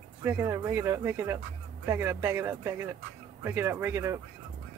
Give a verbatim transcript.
Back it up, back it up, back it up. Back it up, back it up, back it up. Back it up, back it up.